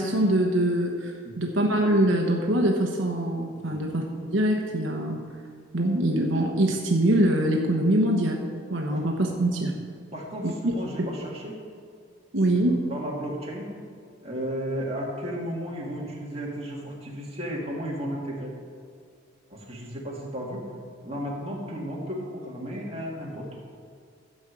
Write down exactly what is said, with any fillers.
création de, de, de pas mal d'emplois de façon, enfin, de façon directe. Il, y a, bon, il, bon, il stimule l'économie mondiale. Voilà, on ne va pas se mentir. Par contre, ce projet va chercher oui. dans la blockchain, euh, à quel moment ils vont utiliser l'intelligence artificielle et comment ils vont l'intégrer? Parce que je ne sais pas si tu as vu, là maintenant, tout le monde peut programmer un, un bot.